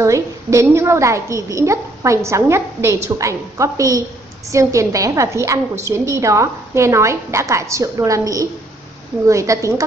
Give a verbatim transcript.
tới đến những lâu đài kỳ vĩ nhất, hoành tráng nhất để chụp ảnh copy. Riêng tiền vé và phí ăn của chuyến đi đó nghe nói đã cả triệu đô la Mỹ. Người ta tính